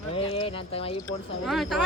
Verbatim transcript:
Eh, nantay may ipon sa